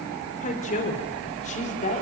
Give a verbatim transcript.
Hi Joe, she's back.